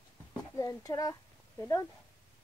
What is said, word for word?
Then ta-da, we're done.